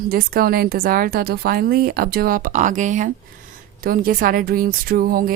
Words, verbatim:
जिसका उन्हें इंतज़ार था। तो फाइनली अब जब आप आ गए हैं तो उनके सारे ड्रीम्स ट्रू होंगे।